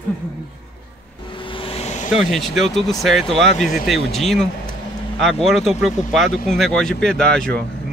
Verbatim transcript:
Então, gente, deu tudo certo lá, visitei o Dino. Agora eu tô preocupado com o negócio de pedágio, ó.